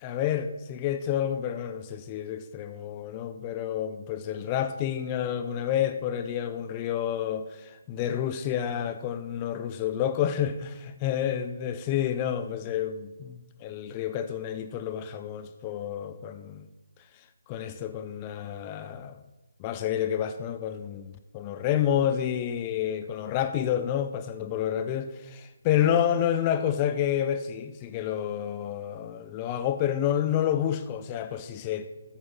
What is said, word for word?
A ver, sí que he hecho algo, pero bueno, no sé si es extremo o no, pero pues el rafting alguna vez por allí algún río de Rusia con unos rusos locos. Eh, de- sí, no, pues eh, el río Katun allí pues lo bajamos por, con, con esto, con una balsa aquello que vas, ¿no? Con, con los remos y con los rápidos, ¿no? Pasando por los rápidos. Pero no, no es una cosa que, a ver, sí, sí que lo, lo hago, pero no, no lo busco. O sea, pues si se